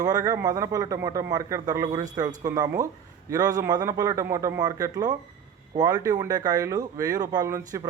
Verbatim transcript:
చివరగా మదనపల్లి టమాటా మార్కెట్ ధరల గురించి తెలుసుకుందాము. ఈరోజు మదనపల్లి టమాటా మార్కెట్లో క్వాలిటీ ఉండే కాయలు వెయ్యి రూపాయల నుంచి